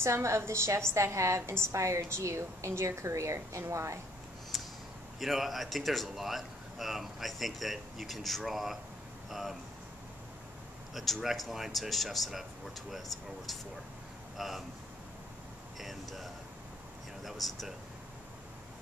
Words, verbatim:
Some of the chefs that have inspired you in your career, and why? You know, I think there's a lot. Um, I think that you can draw um, a direct line to chefs that I've worked with or worked for. Um, and, uh, you know, that was at the